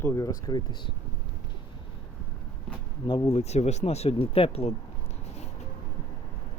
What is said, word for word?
готові розкритись. На вулиці весна, сьогодні тепло.